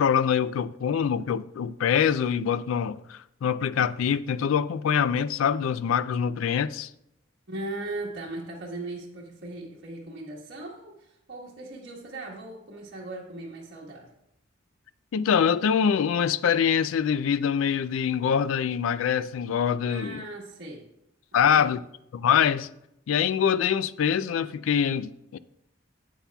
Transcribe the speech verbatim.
controlando aí o que eu como, o que eu, eu peso e boto no, no aplicativo. Tem todo o acompanhamento, sabe, dos macronutrientes. Ah, tá, mas tá fazendo isso porque foi, foi recomendação? Ou você decidiu fazer, ah, vou começar agora a comer mais saudável? Então, eu tenho um- uma experiência de vida meio de engorda e emagrece, engorda e Ah, sei. Aham. e tudo mais. E aí engordei uns pesos, né? Fiquei